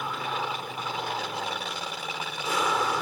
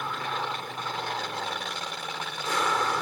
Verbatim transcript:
(no speech)